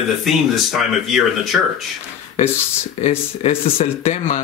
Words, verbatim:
The theme this time of year in the church. Es, es, ese es el tema